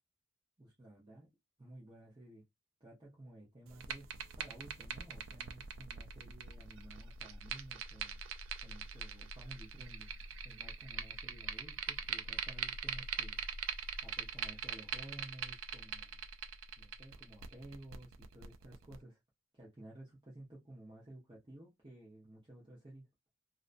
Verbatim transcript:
Pues la verdad, muy buena serie. Trata como de temas de para adultos, ¿no? O sea, no es como una serie animada para niños o, o, o family friendly. Es más como una serie de adultos que trata de temas que afectan a los jóvenes, como, no sé, como apegos y todas estas cosas, que al final resulta siendo como más educativo que muchas otras series.